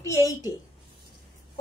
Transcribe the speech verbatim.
fifty এইটে